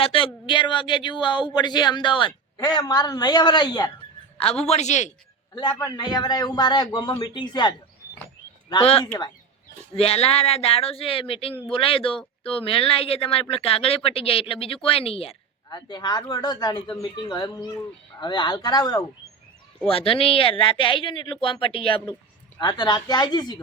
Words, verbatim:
તો અગિયાર વાગે જેવું આવવું પડશે અમદાવાદ. હે મારે નહીં આવરાય યાર. આવવું પડશે એટલે પણ નહીં આવરાય. હું મારે ગામમાં મીટિંગ છે આજ રાતની છે ભાઈ. વહેલા દાડો છે મીટિંગ બોલાવી દો તો મેળ ના આવી જાય તમારે પેલા કાગળે પટી જાય એટલે બીજું કોઈ નહીં યાર. હા તે સારું હડો તાણી તો મીટિંગ હવે હું હવે હાલ કરાવડાવું. વાંધો નહીં યાર રાતે આવી જાવ ને એટલું કામ પટી જાય આપણું. હા તો રાતે આવી જઈશું.